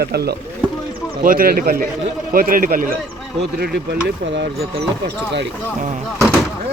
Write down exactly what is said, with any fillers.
జతల్లో పోతిరెడ్డిపల్లి పోతిరెడ్డిపల్లిలో పోతిరెడ్డిపల్లి పదహారు జతల్లో ఫస్ట్ కాడి.